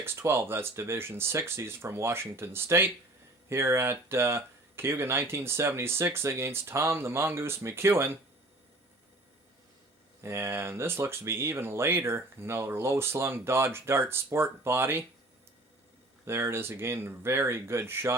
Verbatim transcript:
six twelve. That's Division six. He's from Washington State. Here at uh, Cayuga nineteen seventy-six against Tom the Mongoose McEwen. And this looks to be even later. Another low-slung Dodge Dart Sport body. There it is again. Very good shot.